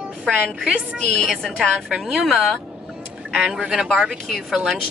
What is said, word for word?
friend Christy is in town from Yuma, and we're gonna barbecue for lunch